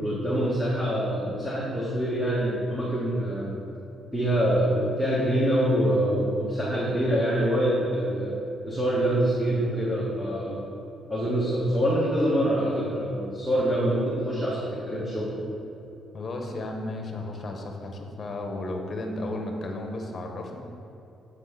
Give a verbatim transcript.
قدامه مساحة مساحة تصوير يعني أماكن آه، فيها فيها جنينة و- ومساحة كبيرة يعني وايد ل- لصور اللاندسكيب وكده. فأظن ص- صورنا فيه كذا مرة على فكرة، الصور جامدة، ممكن تخش على صفحة الكلاب تشوفها. خلاص يا عم ماشي، هخش على الصفحة اشوفها، ولو كده انت اول ما تكلمه بس عرفني.